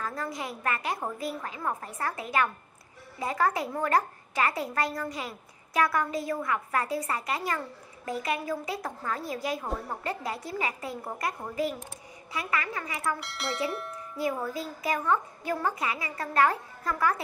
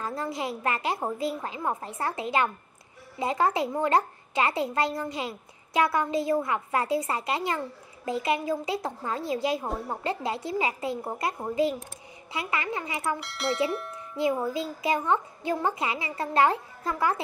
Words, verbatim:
nợ ngân hàng và các hội viên khoảng một phẩy sáu tỷ đồng. Để có tiền mua đất, trả tiền vay ngân hàng, cho con đi du học và tiêu xài cá nhân, bị can Dung tiếp tục mở nhiều dây hụi mục đích để chiếm đoạt tiền của các hội viên. Tháng tám năm hai không một chín, nhiều hội viên kêu hốt Dung mất khả năng cân đối, không có tiền